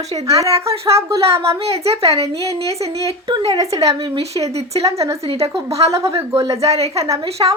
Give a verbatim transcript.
আর এখন সবগুলো আমি এই যে প্যানে নিয়ে নিয়েছি, নিয়ে একটু নেড়ে ছেড়ে আমি মিশিয়ে দিচ্ছিলাম যেন চিনিটা খুব ভালোভাবে গলে যায়। এখানে আমি